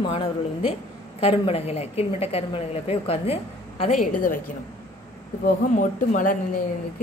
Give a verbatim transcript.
மாணவர்கள் வந்து கரும்பலகையில் கீழ்மட்ட கரும்பலகையில் போய் உட்காந்து அதை எழுத வைக்கணும். இது போக மொட்டு மலர் நிலையங்களுக்கு